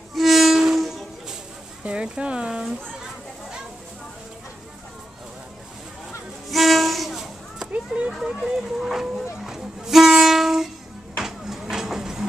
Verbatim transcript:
Here it comes. Quickly, quickly, move.